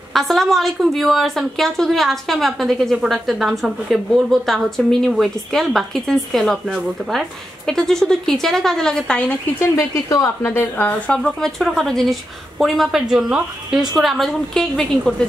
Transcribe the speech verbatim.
আসসালামু আলাইকুম ভিউয়ার্স, আমি কেয়া চৌধুরী। আজকে আমি আপনাদেরকে যে প্রোডাক্টের দাম সম্পর্কে বলবো তা হচ্ছে মিনি ওয়েট স্কেল বা কিচেন স্কেলও আপনারা বলতে পারেন। এটা যে শুধু কিচেনে কাজে লাগে তাই না, কিচেন ব্যতীত আপনাদের সব রকমের ছোটোখাটো জিনিস পরিমাপের জন্য, বিশেষ করে আমরা যখন কেক বেকিং করতে